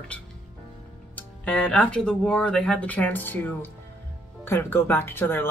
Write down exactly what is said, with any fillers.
And after the war, they had the chance to kind of go back to their life.